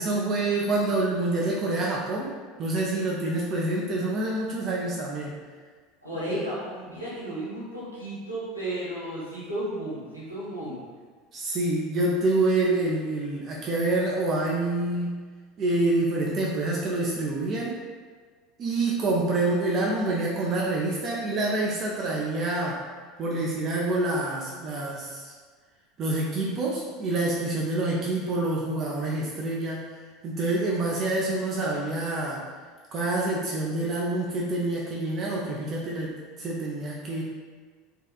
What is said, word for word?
Eso fue cuando el Mundial de Corea-Japón, no sé si lo tienes presente, eso fue hace muchos años también. Corea y Japón, mira que lo vi muy poquito, pero sí fue un boom, sí fue un boom. Sí, yo tuve el, el, el aquí había o hay eh, diferentes empresas que lo distribuían y compré el álbum, venía con una revista y la revista traía, por decir algo, las, las, los equipos y la descripción de los equipos, los jugadores estrella. Entonces en base a eso uno sabía cada sección del álbum que tenía que llenar o qué ficha se tenía que